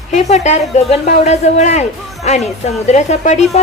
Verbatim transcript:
हे पठार गगनबावडाजवळ आहे आणि समुद्र सपाटीपासून